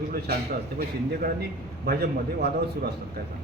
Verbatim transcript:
शांत असते, पण शिंदेकरांनी भाजपमध्ये वादावाद सुरू असतात काय?